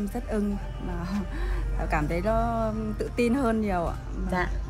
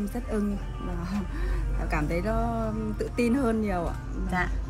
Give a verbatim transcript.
Rất ưng và cảm thấy nó tự tin hơn nhiều ạ. Dạ.